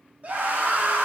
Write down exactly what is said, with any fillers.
(no speech)